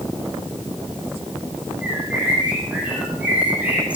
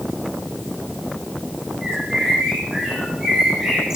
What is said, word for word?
(no speech)